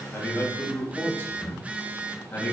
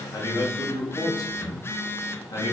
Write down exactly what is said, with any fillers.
Have you heard good reports? Have you